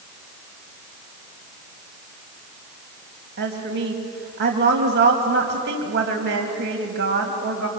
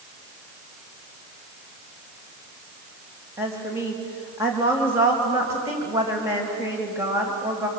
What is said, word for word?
As for me, I've long resolved not to think whether man created God or God